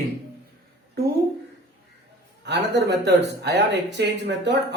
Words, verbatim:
Two another methods, ion exchange method